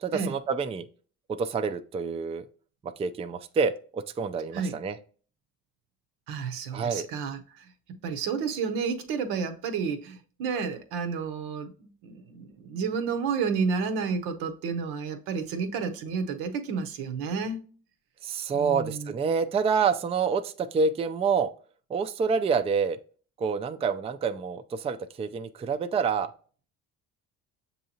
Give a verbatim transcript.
ただそのええ、度に落とされるという、まあ、経験もして落ち込んではいまはい。したね。ああ、そうではい。すか。やっぱりそうですよね。生きてればやっぱり、ね、あの、自分の思うようにならないことっていうのは、やっぱり次から次へと出てきますよね。うそうですん。ね。ただ、その落ちた経験も、オーストラリアでこう何回も何回も落とされた経験に比べたら、